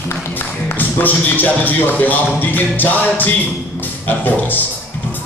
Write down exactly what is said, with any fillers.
Special G Chatterjee on behalf of the entire team at Fortis.